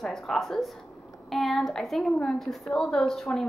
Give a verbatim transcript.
exercise classes, and I think I'm going to fill those twenty